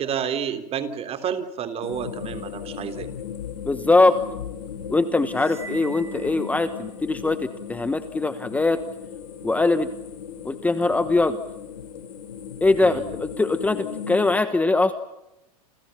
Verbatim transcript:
كده ايه البنك قفل، فاللي هو تمام انا مش عايزاك. بالظبط. وانت مش عارف ايه وانت ايه، وقعدت تديلي شويه اتهامات كده وحاجات وقلبت. قلت يا نهار ابيض ايه ده؟ قلت قلت لها انت بتتكلمي معايا كده ليه اصلا؟